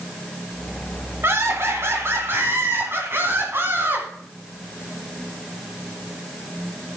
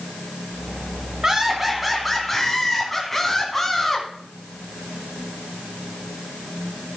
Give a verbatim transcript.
(no speech)